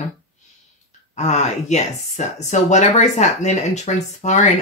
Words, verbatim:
Uh, yes. So whatever is happening and transpiring